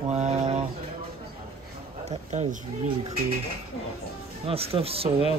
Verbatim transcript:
Wow. That, that is really cool. That stuff's sold out.